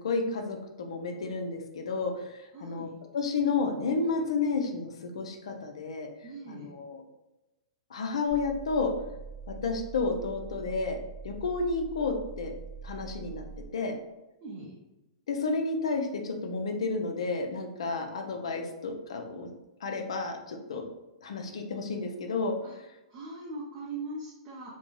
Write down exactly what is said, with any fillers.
ごい家族と揉めてるんですけど、あの、はい。今年の年末年始の過ごし方で、えあえ。の、母親と私と弟で旅行に行こうって話になってて、ええ。で、それに対してちょっと揉めてるので、なんかアドバイスとかをあれば、ちょっと話聞いて欲しいんですけど。あ、はい、わかりました。